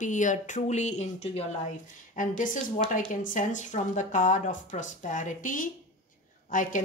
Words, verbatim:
peer truly into your life. And this is what I can sense from the card of prosperity. I can